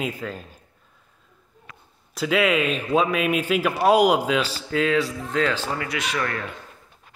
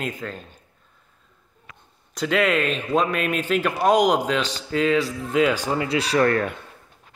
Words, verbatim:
anything. Today, what made me think of all of this is this. Let me just show you.